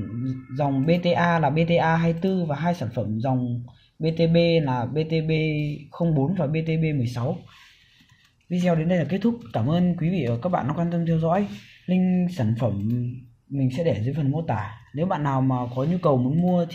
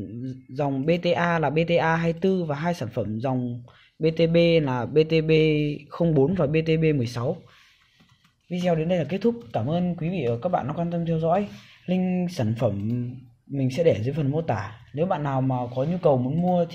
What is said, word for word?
dòng bê tê a là bê tê a hai mươi tư và hai sản phẩm dòng bê tê bê là bê tê bê không bốn và bê tê bê mười sáu. Video đến đây là kết thúc. Cảm ơn quý vị và các bạn đã quan tâm theo dõi. Link sản phẩm mình sẽ để dưới phần mô tả. Nếu bạn nào mà có nhu cầu muốn mua